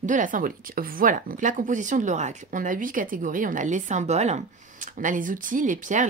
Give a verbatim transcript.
de la symbolique. Voilà, donc la composition de l'oracle. On a huit catégories, on a les symboles, on a les outils, les pierres,